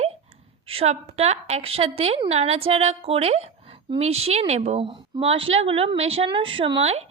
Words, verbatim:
সবটা একসাথে নাড়াচাড়া করে মিশিয়ে নেব। মশলাগুলো মেশানোর সময়